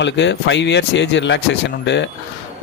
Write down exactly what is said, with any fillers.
உங்களுக்கு five years age relaxation உண்டு.